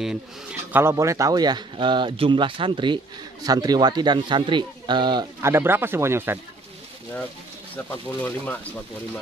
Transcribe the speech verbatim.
Kalau boleh tahu ya, uh, jumlah santri, santriwati dan santri uh, ada berapa semuanya Ustadz? Ya, delapan puluh lima.